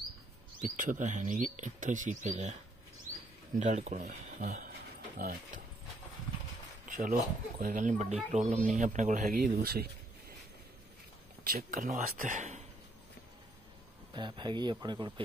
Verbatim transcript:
पिछों तो है नहीं कि इतों सीपे जाए जड़ को। हाँ हाँ चलो कोई गल नहीं, बड़ी प्रॉब्लम नहीं है, अपने को हैगी दूसरी चेक करने वास्ते पैप हैगी अपने को।